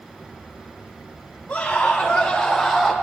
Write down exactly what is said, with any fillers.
(no speech)